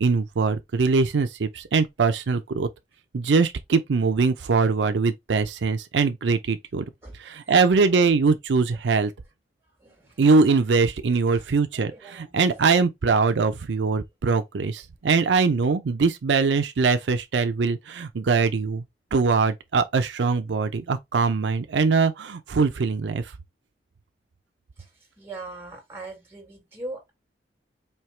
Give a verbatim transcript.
in work, relationships, and personal growth. Just keep moving forward with patience and gratitude. Every day you choose health, you invest in your future, and I am proud of your progress. And I know this balanced lifestyle will guide you toward a, a strong body, a calm mind, and a fulfilling life. Yeah, I agree with you.